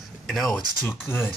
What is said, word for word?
No, it's too good.